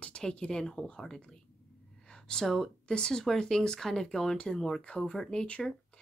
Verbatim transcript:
to take it in wholeheartedly. So this is where things kind of go into the more covert nature.